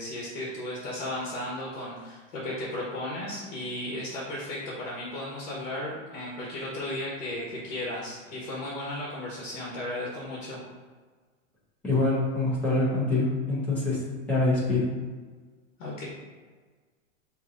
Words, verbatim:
Si es que tú estás avanzando con lo que te propones y está perfecto. Para mí podemos hablar en cualquier otro día que, que quieras. Y fue muy buena la conversación, te agradezco mucho. Igual, un gusto hablar contigo. Entonces, ya me despido. Ok.